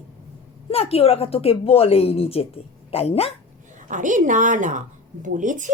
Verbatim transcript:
নাকি ওরা তোকে বলেইনি যেতে, তাই না? আরে না না, বলেছে